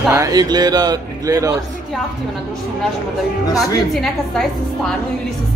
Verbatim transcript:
I gledat, gledat. Ne možeš biti aktivan na društvenim mrežama da bi muškarci nekad zaista stanu ili se